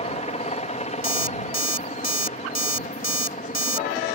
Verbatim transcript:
(no speech)